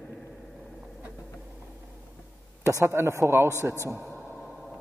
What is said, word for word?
Das hat eine Voraussetzung.